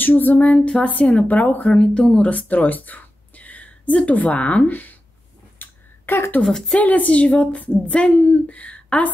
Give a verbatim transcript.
Лично за мен това си е направо хранително разстройство. Затова, както в целия си живот, дзен, аз